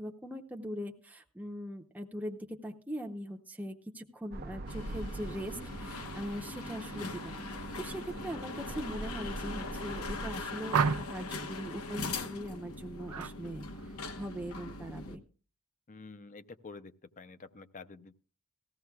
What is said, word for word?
বা কোনো একটা দূরে উম অ্যা দূরের দিকে তাকিয়ে আমি হচ্ছে কিছুক্ষণ আ চোখের যে রেস্ট আ সেটা আসলে দিলাম। তো সেক্ষেত্রে আমার কাছে মনে হয় যে হচ্ছে এটা আসলেও একটা কার্যকরী উপায় হিসেবেই আমার জন্য আসলে হবে এবং দাঁড়াবে। হুম, এটা করে দেখতে পারেন। এটা আপনার কাজে দি